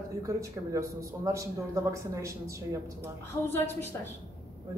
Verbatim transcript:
yukarı çıkabiliyorsunuz. Onlar şimdi orada vaccination şey yaptılar. Havuz açmışlar.